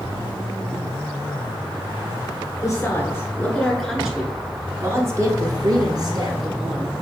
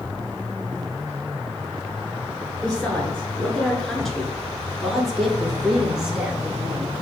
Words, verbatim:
Besides, look at our country. God's gift of freedom is stamped